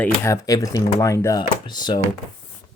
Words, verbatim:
that you have everything lined up. So